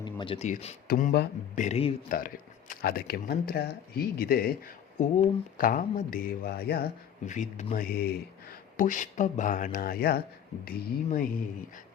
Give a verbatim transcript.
ನಿಮ್ಮ ಜೊತೆ ತುಂಬ ಬೆರೆಯುತ್ತಾರೆ. ಅದಕ್ಕೆ ಮಂತ್ರ ಹೀಗಿದೆ: ಓಂ ಕಾಮದೇವಾಯ ವಿದ್ಮಹೇ ಪುಷ್ಪಬಾಣಾಯ ಧೀಮಹಿ